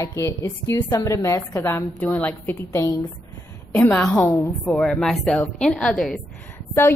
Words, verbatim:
like it. Excuse some of the mess because I'm doing like fifty things in my home for myself and others. So